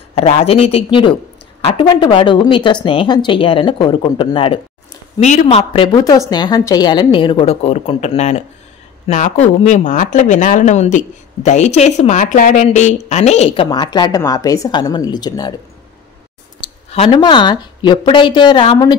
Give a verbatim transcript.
రాజనీతిజ్ఞుడు. అటువంటి వాడు మీతో స్నేహం చెయ్యాలని కోరుకుంటున్నాడు. మీరు మా ప్రభుతో స్నేహం చెయ్యాలని నేను కూడా కోరుకుంటున్నాను. నాకు మీ మాటలు వినాలని ఉంది, దయచేసి మాట్లాడండి అని ఇక మాట్లాడడం ఆపేసి హనుమ నిలుచున్నాడు. హనుమ ఎప్పుడైతే రాముణ్ణి